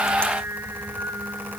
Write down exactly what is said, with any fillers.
(no speech)